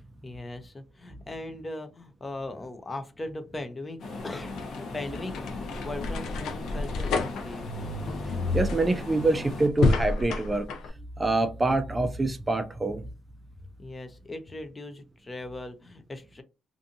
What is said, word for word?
Yes, and uh, uh, after the pandemic, pandemic, work from home culture increased. Yes, many people shifted to hybrid work, uh, part office, part home. Yes, it reduced travel stress